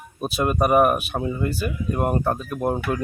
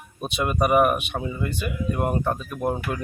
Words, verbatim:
উৎসবে তারা সামিল হয়েছে এবং তাদেরকে বরণ করে